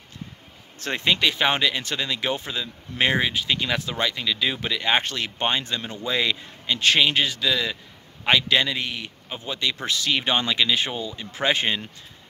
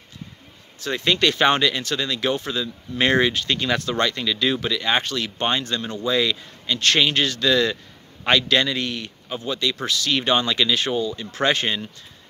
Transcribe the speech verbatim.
So they think they found it, and so then they go for the marriage thinking that's the right thing to do, but it actually binds them in a way and changes the identity of what they perceived on like initial impression.